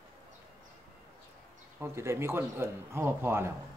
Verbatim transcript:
เขาจะได้มีคนเอิ่นเฮาพอแล้ว